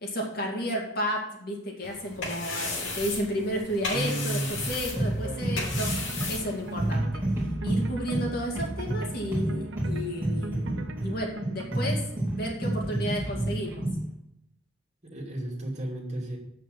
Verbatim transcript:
esos career paths, viste, que hacen como, te dicen primero estudia esto, después esto, después esto, eso es lo importante. Ir cubriendo todos esos temas y, y, y bueno, después ver qué oportunidades conseguimos. Es totalmente así.